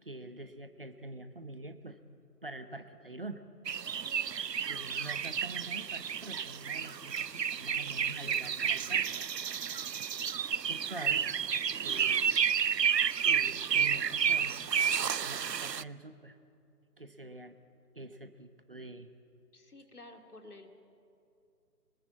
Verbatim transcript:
que él decía que él tenía familia pues para el Parque Tayrona. No exactamente en el parque, pero es una de las cosas que a llegar al parque. Tú sabes que en esa zona es propenso pues, que se vea ese tipo de... Sí, claro, por el,